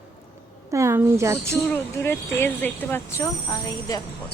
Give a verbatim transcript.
তাই আমি যাচ্ছি। প্রচুর রোদ্দুরের তেজ দেখতে পাচ্ছ, আর এই দেখো